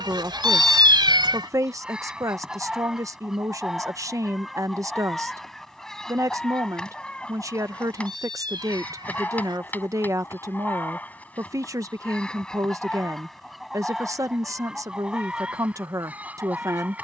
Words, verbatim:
of this. Her face expressed the strongest emotions of shame and disgust. The next moment, when she had heard him fix the date of the dinner for the day after tomorrow, her features became composed again, as if a sudden sense of relief had come to her, to a fan.